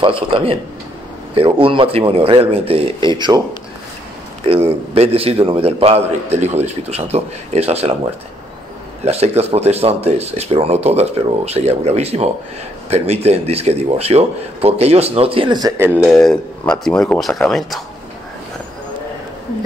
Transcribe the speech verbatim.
falso también, pero un matrimonio realmente hecho, eh, bendecido en nombre del Padre, del Hijo y del Espíritu Santo, es hacia la muerte. Las sectas protestantes, espero no todas, pero sería gravísimo, permiten disque divorcio, porque ellos no tienen el eh, matrimonio como sacramento.